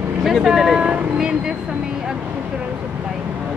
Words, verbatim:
Saan nyo binili? Mendes sa may agricultural supply.